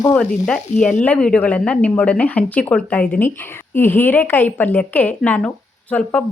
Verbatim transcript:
ಅನುಭವದಿಂದ ಈ ಎಲ್ಲ ವಿಡಿಯೋಗಳನ್ನು ನಿಮ್ಮೊಡನೆ ಹಂಚಿಕೊಳ್ತಾ ಇದ್ದೀನಿ. ಈ ಹೀರೆಕಾಯಿ ಪಲ್ಯಕ್ಕೆ ನಾನು ಸ್ವಲ್ಪ